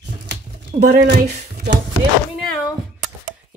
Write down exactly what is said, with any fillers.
Butter knife, don't fail me now.